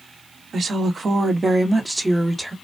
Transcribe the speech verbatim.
I shall look forward very much to your return.